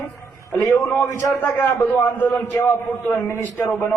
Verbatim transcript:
એટલે એવું ન વિચારતા કે આ બધું આંદોલન કેવા પૂરતું મિનિસ્ટરો બનાવ